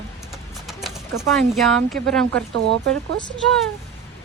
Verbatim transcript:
Копаємо ямки, беремо картопельку і саджаємо.